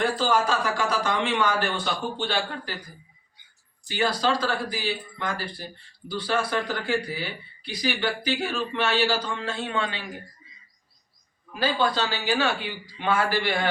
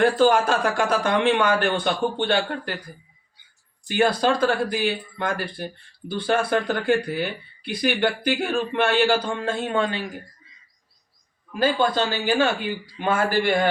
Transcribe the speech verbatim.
फिर तो आता था, कहता था हम ही महादेव, सब खूब पूजा करते थे। तो यह शर्त रख दिए महादेव से। दूसरा शर्त रखे थे, किसी व्यक्ति के रूप में आइएगा तो हम नहीं मानेंगे, नहीं पहचानेंगे ना कि महादेव है।